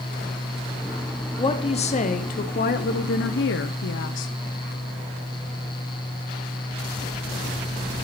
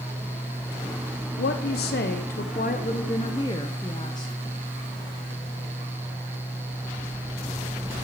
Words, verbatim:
"What do you say to a quiet little dinner here?" he asked.